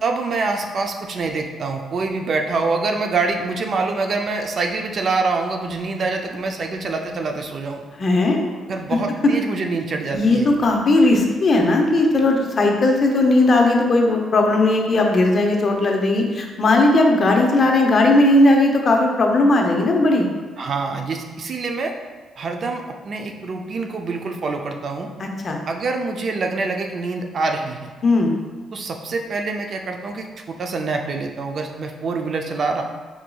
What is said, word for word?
तब मैं आस-पास कुछ नहीं देखता हूँ, कोई भी बैठा हो, अगर मैं गाड़ी मुझे मालूम है अगर मैं साइकिल पे चला रहा होऊँगा, मुझे नींद आ जाए तो मैं साइकिल चलाते-चलाते सो जाऊँ। हैं? अगर बहुत तेज़ मुझे नींद चढ़ जाती ये है। तो काफ़ी रिस्की है ना कि चलो साइकिल से तो नींद आ गई तो कोई प्रॉब्लम नहीं है कि आप गिर जाएँगे, चोट लग जाएगी। मान लीजिए आप गाड़ी चला रहे हैं, गाड़ी में नींद आ गई तो काफ़ी प्रॉब्लम आ जाएगी ना बड़ी। हाँ, जिस इसीलिए मैं हरदम अपने एक रूटीन को बिल्कुल फ़ॉलो करता हूँ। अच्छा। अगर मुझे लगने लगे कि नींद आ रही है, हुँ। तो सबसे पहले मैं क्या करता हूँ कि एक छोटा-सा नैप ले लेता हूँ। अगर मैं फ़ोर व्हीलर चला रहा हूँ